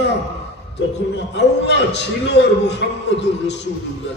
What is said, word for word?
তখন আল্লাহ ছিল আর মুহাম্মদুর রাসূলুল্লাহ